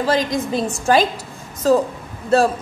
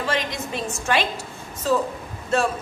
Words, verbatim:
wherever it is being striked. So the